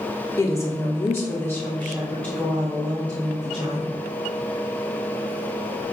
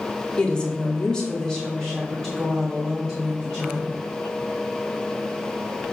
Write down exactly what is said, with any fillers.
It is of no use for this young shepherd to go out alone to meet the giant.